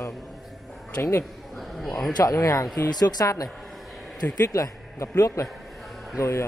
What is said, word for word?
tránh được hỗ trợ cho khách hàng khi xước sát này, thủy kích này, ngập nước này, rồi